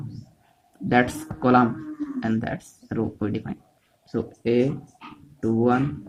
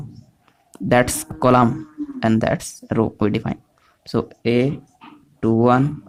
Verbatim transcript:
that's column and that's row we define. So a two one